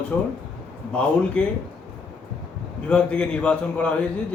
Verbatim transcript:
বছর বাউলকে বিভাগ থেকে নির্বাচন করা হয়েছে।